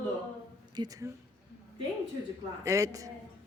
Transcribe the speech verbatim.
Yeter. Değil mi çocuklar? Evet. Evet.